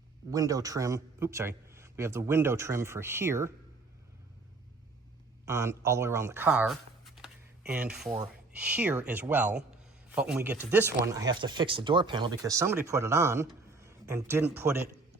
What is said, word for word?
window trim. Oops, sorry. We have the window trim for here on all the way around the car and for here as well. But when we get to this one, I have to fix the door panel because somebody put it on and didn't put it